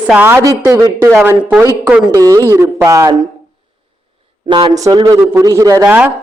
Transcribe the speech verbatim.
சாதித்துவிட்டு அவன் போய்கொண்டே இருப்பான். நான் சொல்வது புரிகிறதா?